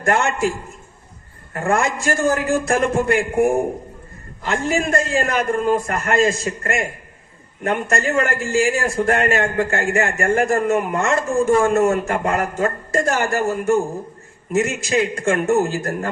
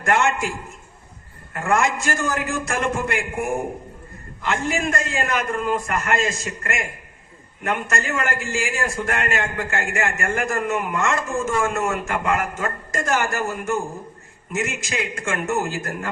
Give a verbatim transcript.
ದಾಟಿ ರಾಜ್ಯದವರೆಗೂ ತಲುಪಬೇಕು. ಅಲ್ಲಿಂದ ಏನಾದ್ರೂ ಸಹಾಯ ಸಿಕ್ಕರೆ ನಮ್ಮ ತಲೆ ಒಳಗೆ ಇಲ್ಲಿ ಏನೇನು ಸುಧಾರಣೆ ಆಗ್ಬೇಕಾಗಿದೆ ಅದೆಲ್ಲದನ್ನು ಮಾಡಬಹುದು ಅನ್ನುವಂತ ಬಹಳ ದೊಡ್ಡದಾದ ಒಂದು ನಿರೀಕ್ಷೆ ಇಟ್ಕೊಂಡು ಇದನ್ನ